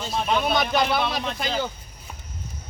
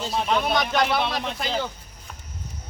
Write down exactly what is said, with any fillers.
বাবা মাছ যা বাবা মাছ খাইও